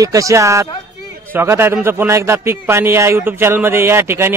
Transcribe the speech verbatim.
कसे आहात? स्वागत आहे तुमचं पुन्हा एकदा पीक पाणी या युट्यूब चॅनल मध्ये। या ठिकाणी